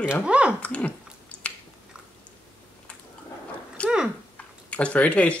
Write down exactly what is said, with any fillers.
Yeah. Mm. Mm. Mm. That's very tasty.